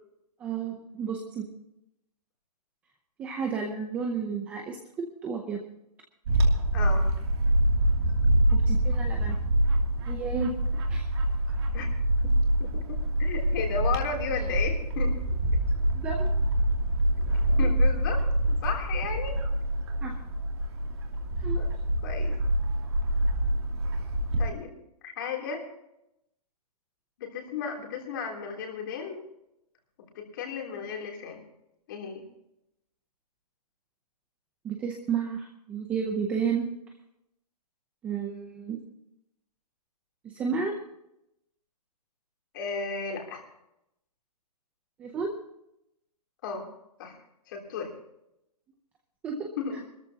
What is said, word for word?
آآ بُص، في حاجة لونها أسود وأبيض اه. وبتدّينا لبن، هي إيه؟ ايه ده، بقرة دي ولا ايه؟ بالضبط. بالظبط صح يعني. صح. كويس. طيب، حاجة بتسمع بتسمع من غير ودان وبتتكلم من غير لسان، ايه هي؟ بتسمع من غير ودان، إمم، السماعة؟ آه لا. تليفون؟ اه صح، شطورة.